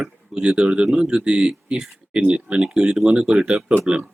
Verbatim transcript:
বুঝিয়ে দেওয়ার জন্য, যদি ইফ মানে কেউ যদি মনে করে এটা প্রবলেম